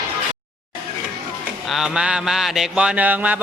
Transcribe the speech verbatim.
เอามามาเด็กป.หนึ่งมา